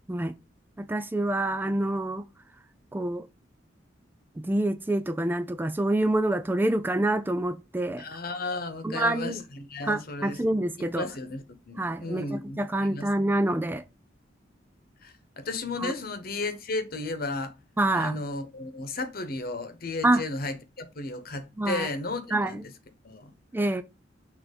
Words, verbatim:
はい。私は、あの、こう、ディーエイチエー とかなんとかそういうものが取れるかなと思って、ああ、わかりたまにますね。はそれ、走るんですけど、いますよね、そこに。はい。めちゃくちゃうん、います。簡単なので、私もね、その ディーエイチエー といえば、あはい。の、サプリを、あ、ディーエイチエー の入ってるサプリを買っはい。て飲んではい。たんですけど、ええ。